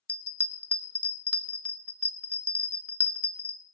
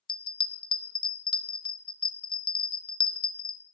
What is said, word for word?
(no speech)